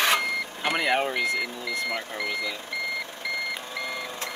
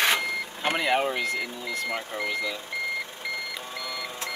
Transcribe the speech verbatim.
How many hours in the smart car was that?